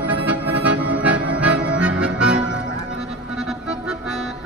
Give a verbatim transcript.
(no speech)